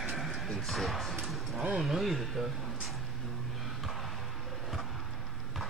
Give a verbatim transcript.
I think six. I don't know either, though.